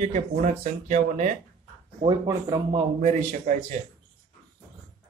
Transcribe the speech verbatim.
કે પૂર્ણાંક સંખ્યાઓને કોઈ પણ ક્રમમાં ઉમેરી શકાય છે।